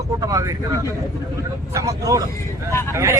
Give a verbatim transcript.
கூட்டமாகவே இருக்கிறார்.